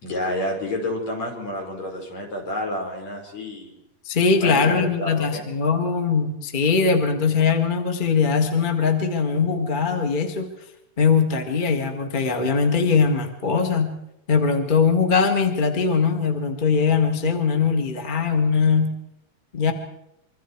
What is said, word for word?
Ya, ya, ¿a ti qué te gusta más como la contratación estatal, las vainas así, Sí, vainas claro, la supervisadas, ¿o qué? contratación, sí, de pronto si hay alguna posibilidad de hacer una práctica en un juzgado y eso, me gustaría ya, porque allá obviamente llegan más cosas. De pronto un juzgado administrativo, ¿no? De pronto llega, no sé, una nulidad, una... Ya.